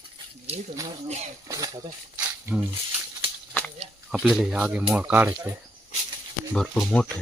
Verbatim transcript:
आपल्याला हे आगे मोळ काढायचं आहे, भरपूर मोठं आहे.